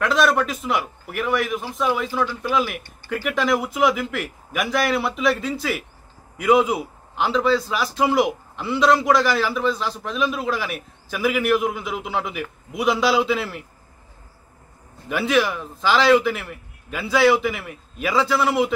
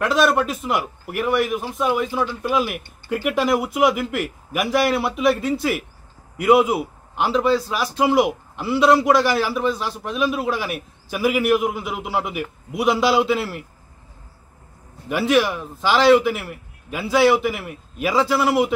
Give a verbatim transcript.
పెడదారి పట్టిస్తున్నారు. ఒక ఇరవై ఐదు సంవత్సరాల వయసు ఉన్నటువంటి పిల్లల్ని క్రికెట్ అనే ఉచ్చులో దింపి గంజాయిని మత్తులోకి దించి ఈరోజు ఆంధ్రప్రదేశ్ రాష్ట్రంలో అందరం కూడా కానీ ఆంధ్రప్రదేశ్ రాష్ట్ర ప్రజలందరూ కూడా కానీ చంద్రగిరి నియోజకవర్గం జరుగుతున్నటువంటి భూదందాలు అవుతేనేమి, గంజి సారాయి అవుతేనేమి, గంజాయి అవుతేనేమి, ఎర్రచందనం అవుతే